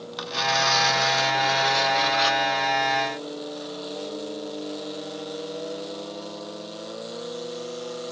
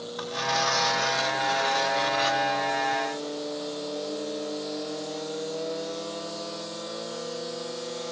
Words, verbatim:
(no speech)